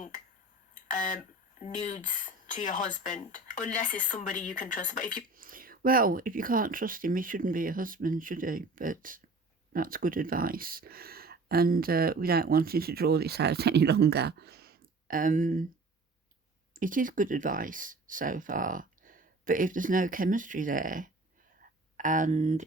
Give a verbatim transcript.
um, nudes to your husband, unless it's somebody you can trust. But if you... Well, if you can't trust him, he shouldn't be a husband, should he? But that's good advice. And uh, without wanting to draw this out any longer, um, it is good advice so far. But if there's no chemistry there, and